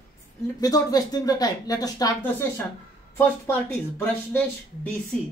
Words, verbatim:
without wasting the time, let us start the session. First part is brushless D C.